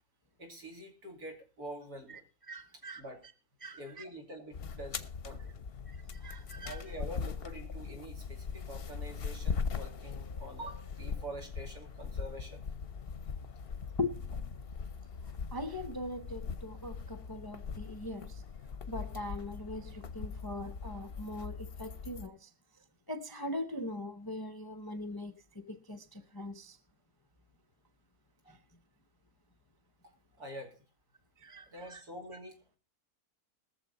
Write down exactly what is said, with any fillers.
It's easy to get overwhelmed, but every little bit does count. Have you ever looked into any specific organization working on deforestation conservation? I have donated to a couple of the years, but I am always looking for uh, more effective ones. It's harder to know where your money makes the biggest difference. I agree. There are so many